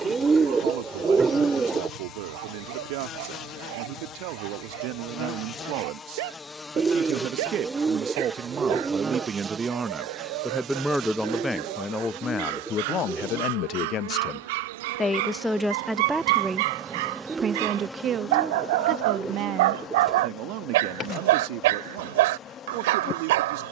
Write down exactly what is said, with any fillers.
awful bird come into the piazza, and he could tell her what was generally known in Florence. He had escaped from an assaulting mob by leaping into the Arno, but had been murdered on the bank by an old man who had long had an enmity against him. They, the soldiers at the battery. Prince Andrew killed that old man. Came alone again and undeceive her at once, or should he leave the